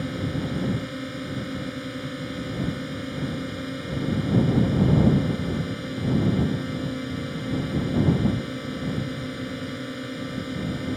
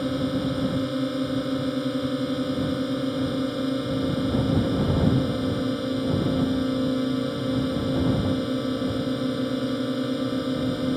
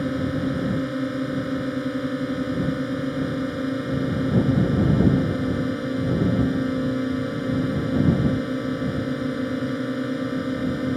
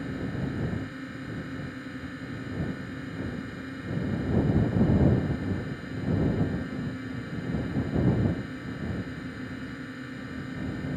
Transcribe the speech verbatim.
(no speech)